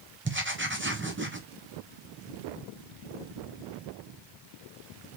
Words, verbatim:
(no speech)